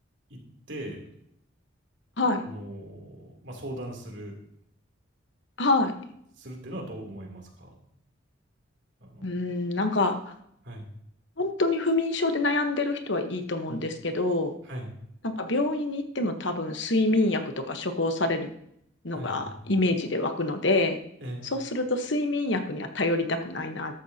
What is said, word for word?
行って、あはい。の、まあ、相談するはい。するっていうのはどう思いますか？あのうーん、なんか、はい。ほんとに不眠症で悩んでる人はいいと思うんですけど、はい。なんか病院に行っても多分睡眠薬とか処方されるのはい。がイメージで湧くので、ええ。そうすると睡眠薬には頼りたくないな